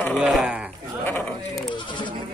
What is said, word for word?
Iya.